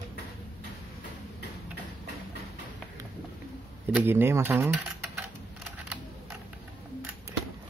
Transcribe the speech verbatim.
Jadi gini masangnya.